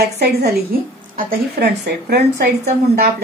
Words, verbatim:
Back side झाली ही. आता ही front side. Front साइडचा Munda आपल्या